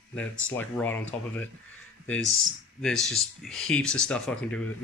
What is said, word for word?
that's like right on top of it. There's there's just heaps of stuff I can do with it.